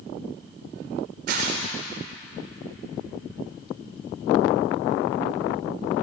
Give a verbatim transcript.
(no speech)